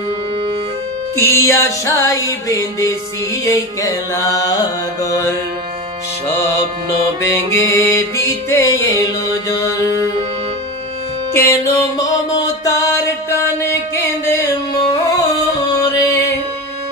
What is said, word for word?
কি আশাই বেঁধেছি এই খেলাঘর, স্বপ্ন ভেঙে দিতে এলো জল। কেন মমতার টানে কেঁদে মরে